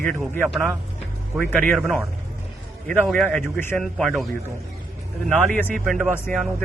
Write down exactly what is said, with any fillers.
Ticket ਹੋ ਕੇ ਆਪਣਾ ਕੋਈ ਕਰੀਅਰ ਬਣਾਉਣ। ਇਹਦਾ ਹੋ ਗਿਆ ਐਜੂਕੇਸ਼ਨ ਪੁਆਇੰਟ ਆਫ ਵਿਊ ਤੋਂ। ਨਾਲ ਹੀ ਅਸੀਂ ਪਿੰਡ ਵਾਸੀਆਂ ਨੂੰ